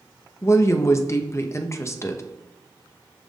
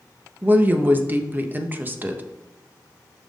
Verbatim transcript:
William was deeply interested.